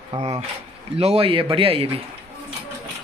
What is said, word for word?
हाँ लो है, ये बढ़िया है ये भी।